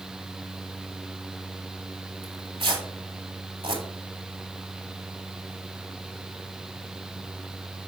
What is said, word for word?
(no speech)